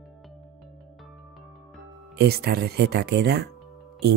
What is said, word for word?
Esta receta queda